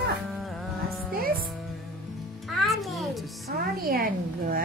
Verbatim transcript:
What's this? Onion. Onion. Good.